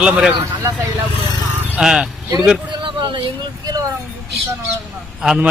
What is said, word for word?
நல்ல மாதிரியா நல்ல சைடுல கொடுங்க. ஆ கொடுக்குற எங்களுக்கு கீழ வரவங்க அந்த